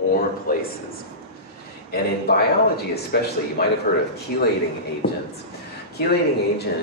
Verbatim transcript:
more places. And in biology especially, you might have heard of chelating agents. Chelating agent